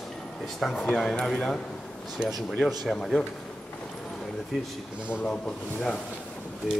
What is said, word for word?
estancia en Ávila sea superior, sea mayor. Es decir, si tenemos la oportunidad de